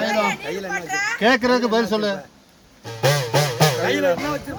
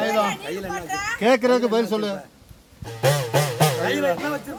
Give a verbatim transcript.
கேக்குறதுக்கு பதில் சொல்லு.